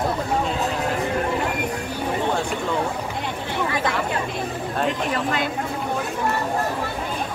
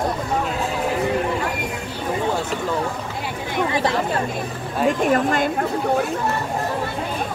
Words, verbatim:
Mình chú xích lô á. Đi thiện không em?